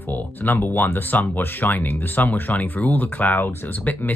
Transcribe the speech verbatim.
for. So number one, the sun was shining. The sun was shining through all the clouds. It was a bit misty.